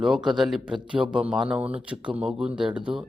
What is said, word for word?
ಲೋಕದಲ್ಲಿ ಪ್ರತಿಯೊಬ್ಬ ಮಾನವನು ಚಿಕ್ಕ ಮಗುವಿಂದ ಹಿಡಿದು